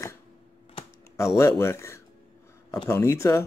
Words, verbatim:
a Litwick, a Ponyta,